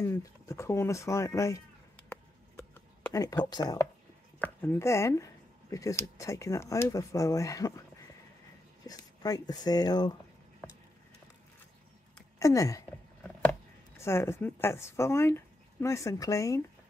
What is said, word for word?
in the corner slightly, and it pops out. And then, because we're taking that overflow out, just break the seal, and there. So that's fine, nice and clean.